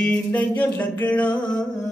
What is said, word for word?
नहीं लगना।